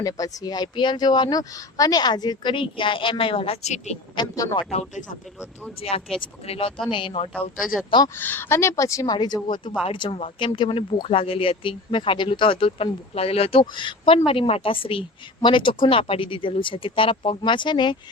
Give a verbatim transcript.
અને પછી આઈપીએલ જોવાનું અને આજે કરી ગયા એમઆઈ વાળા ચીટિંગ. એમ તો નોટ આઉટ જ આપેલું હતું, જે આ કેચ પકડેલો હતો ને એ નોટ આઉટ જ હતો. અને પછી મારે જવું હતું બહાર જમવા, કેમ કે મને ભૂખ લાગેલી હતી. મેં ખાધેલું તો હતું પણ ભૂખ લાગેલું હતું. પણ મારી માતાશ્રી મને ચોખ્ખું ના પાડી દીધેલું છે કે તારા પગમાં છે ને